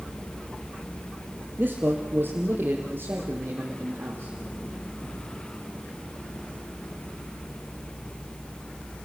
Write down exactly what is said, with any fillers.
This book was look at it and start to read everything else.